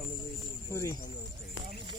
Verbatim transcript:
Hurry.